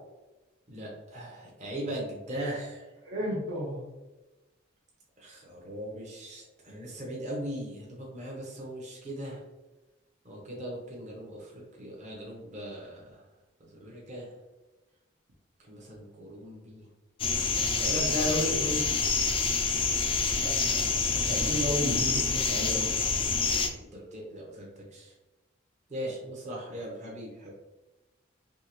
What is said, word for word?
لا. عيبك ده. انتوا. خرابش. انا لسه بعيد قوي يا دوبك معايا، بس هو مش كده. هو كده ممكن جنوب افريقيا، آه جنوب آه، امريكا. كان مثلا كولومبي. عيبك ده يا راجل قول. خليني اقول انت قلت لا ما سالتكش. ماشي، صح، يلا حبيبي حبيبي.